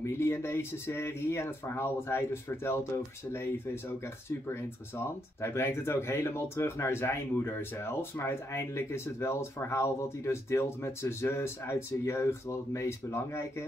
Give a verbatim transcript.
familie in deze serie. En het verhaal wat hij dus vertelt over zijn leven is ook echt super interessant. Hij brengt het ook helemaal terug naar zijn moeder zelfs. Maar uiteindelijk is het wel het verhaal wat hij dus deelt met zijn zus uit zijn jeugd wat het meest belangrijk is.